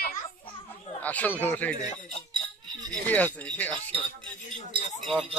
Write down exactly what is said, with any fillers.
আসল ঘোষ এইটাই, ঠিকই আছে, এটাই আসল।